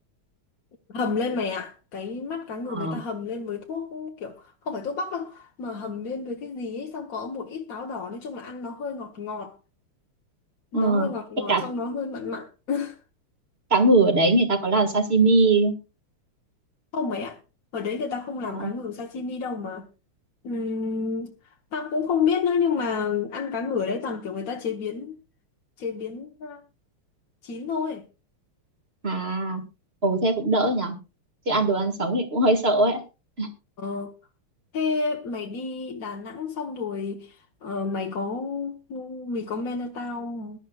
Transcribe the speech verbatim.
Hầm lên mày ạ, cái mắt cá ngừ người ta Ờ, hầm lên với thuốc, kiểu không phải thuốc bắc đâu, mà hầm lên với cái gì ấy, xong có một ít táo đỏ, nói chung là ăn nó hơi ngọt ngọt, nó hơi ờ. ngọt Cái ngọt cả xong nó hơi mặn mặn. cá ngừ ở đấy người ta có làm sashimi. Không mấy ạ, ở đấy người ta không làm cá ngừ sashimi đâu mà. Ừm, ta cũng không biết nữa, nhưng mà ăn cá ngừ ở đấy toàn kiểu người ta chế biến, chế biến à, chín thôi. À, ồ thế cũng đỡ nhở. Chứ ăn đồ ăn sống thì cũng hơi sợ ấy. Ờ. Thế mày đi Đà Nẵng xong rồi, ờ, mày có mày có men tao không?